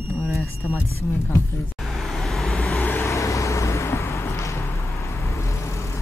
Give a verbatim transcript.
Ora sta malissimo in caffè.